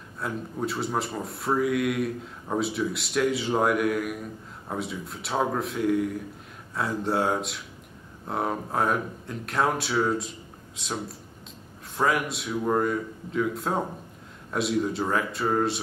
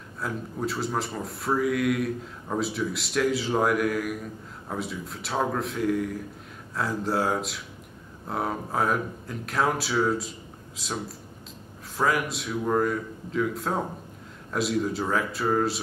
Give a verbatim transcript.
and which was much more free. I was doing stage lighting, I was doing photography, and that um, I had encountered some friends who were doing film as either directors